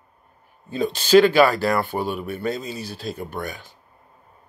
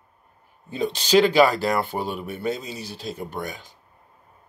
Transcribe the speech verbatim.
You know, sit a guy down for a little bit. Maybe he needs to take a breath.